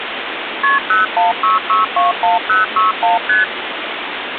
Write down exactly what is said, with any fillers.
(no speech)